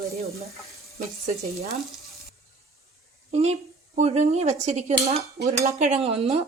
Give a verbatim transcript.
വരെ ഒന്ന് മിക്സ് ചെയ്യാം. ഇനി പുഴുങ്ങി വച്ചിരിക്കുന്ന ഉരുളക്കിഴങ്ങ് ഒന്ന്